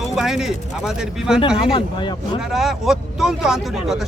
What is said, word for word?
নৌবাহিনী, আমাদের বিমান বাহিনী, ওনারা অত্যন্ত আন্তরিকতা